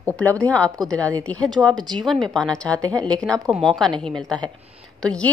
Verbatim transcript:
उपलब्धियां आपको दिला देती है जो आप जीवन में पाना चाहते हैं लेकिन आपको मौका नहीं मिलता है। तो ये